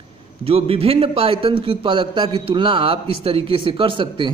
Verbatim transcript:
जो विभिन्न पायतंत्र की उत्पादकता की तुलना आप इस तरीके से कर सकते हैं।